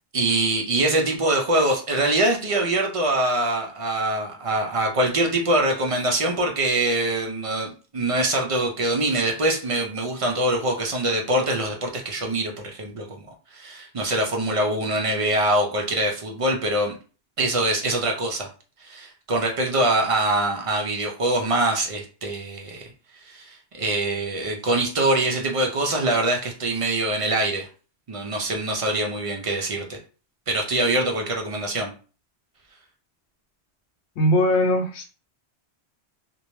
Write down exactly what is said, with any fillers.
Y, y ese tipo de juegos. En realidad estoy abierto a, a- a- a cualquier tipo de recomendación porque no, no es algo que domine. Después me, me gustan todos los juegos que son de deportes, los deportes que yo miro, por ejemplo, como, no sé, la Fórmula Uno N B A o cualquiera de fútbol, pero eso es, es otra cosa. Con respecto a, a- a videojuegos más, este, eh, con historia y ese tipo de cosas, la verdad es que estoy medio en el aire. No, no sé, no sabría muy bien qué decirte. Pero estoy abierto a cualquier recomendación. Bueno,